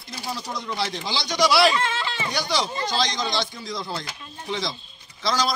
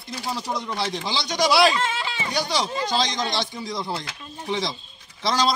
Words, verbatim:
ছোট ছোট ভাইদের ভালো লাগছে তো ভাই? ঠিক আছে তো? সবাইকে করে আইসক্রিম দিয়ে দাও, সবাইকে খুলে দাও, কারণ আমার